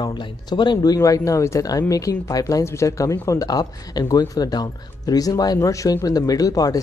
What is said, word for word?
downline. So what I'm doing right now is that I'm making pipelines which are coming from the up and going from the down. The reason why I'm not showing from the middle part is